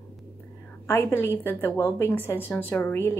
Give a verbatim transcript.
I believe that the well-being sessions are really